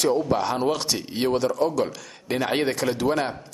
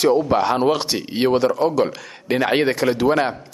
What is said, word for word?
oo u baahan waqti iyo wadar ogol dhinacyada kala duwana